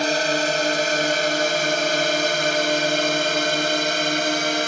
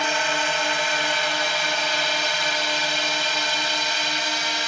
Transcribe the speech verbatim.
(no speech)